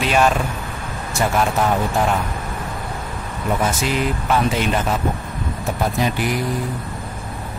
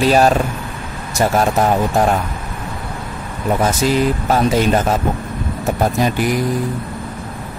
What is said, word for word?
Liar Jakarta Utara, lokasi Pantai Indah Kapuk, tepatnya di